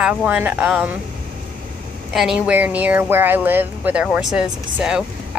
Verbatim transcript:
have one um, anywhere near where I live with our horses, so